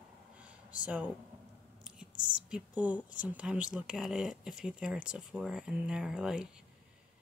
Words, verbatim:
So it's people sometimes look at it if you're there at Sephora and they're like,